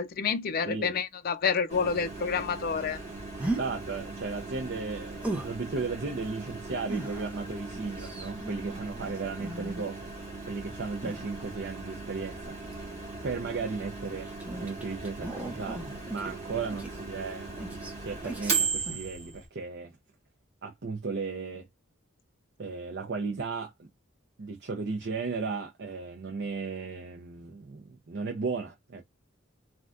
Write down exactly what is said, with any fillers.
altrimenti verrebbe sì. meno davvero il ruolo del programmatore. Esatto, cioè l'aziende, l'obiettivo delle aziende è licenziare i programmatori senior, no? Quelli che sanno fare veramente le cose, quelli che hanno già cinque sei anni di esperienza, per magari mettere un'intelligenza artificiale, ma ancora non si è, si è per niente a questi livelli, perché appunto le, eh, la qualità di ciò che ti genera eh, non è non è buona, ecco.